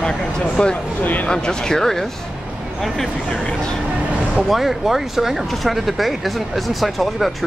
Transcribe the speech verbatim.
I'm not going to tell but you. But I'm just curious. I'm okay if you're curious. Well, why are, why are you so angry? I'm just trying to debate. Isn't isn't Scientology about truth?